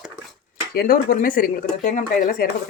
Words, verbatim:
எந்த ஒரு பொருளுமே சரி உங்களுக்கு இந்த தேங்காய் மிட்டாய் இதெல்லாம் சேர்க்க